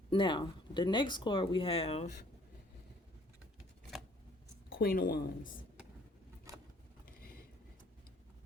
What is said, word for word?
Now, the next card we have Queen of Wands.